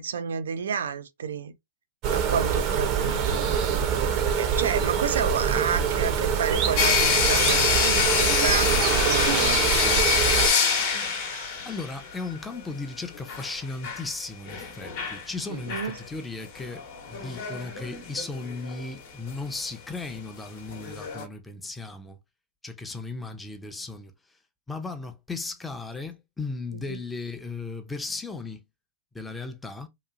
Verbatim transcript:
il sogno degli altri. Cioè, ma cosa ha a che fare con Allora, è un campo di ricerca affascinantissimo in effetti. Ci sono in effetti teorie che dicono che i sogni non si creino dal nulla come noi pensiamo, cioè che sono immagini del sogno, ma vanno a pescare mh, delle uh, versioni della realtà